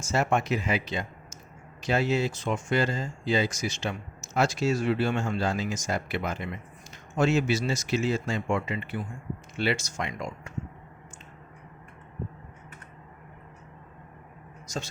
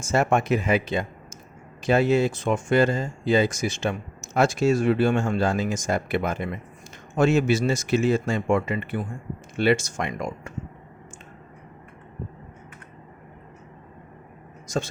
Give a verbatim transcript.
SAP आखिर है क्या? क्या ये एक सॉफ्टवेयर है या एक सिस्टम? आज के इस वीडियो में हम जानेंगे सैप के बारे में और ये बिज़नेस के लिए इतना इम्पोर्टेंट क्यों है। Let's find out. सबसे